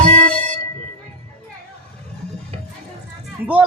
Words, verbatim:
बोल